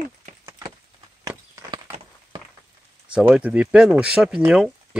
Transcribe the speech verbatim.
Ça va être des pennes aux champignons